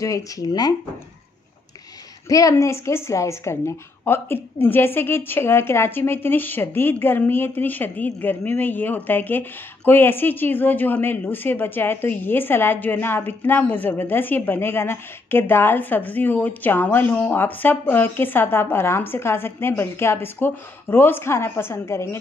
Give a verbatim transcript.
जो है छीलना है। फिर हमने इसके स्लाइस करने हैं। और इत, जैसे कि कराची में इतनी शदीद गर्मी है, इतनी शदीद गर्मी में ये होता है कि कोई ऐसी चीज़ हो जो हमें लू से बचाए, तो ये सलाद जो है ना, आप इतना ज़बरदस्त ये बनेगा ना कि दाल सब्ज़ी हो, चावल हो, आप सब के साथ आप आराम से खा सकते हैं, बल्कि आप इसको रोज़ खाना पसंद करेंगे।